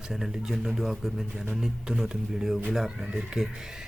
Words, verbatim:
চ্যানেলের জন্য দোয়া করবেন যেন নিত্য নতুন ভিডিওগুলো আপনাদেরকে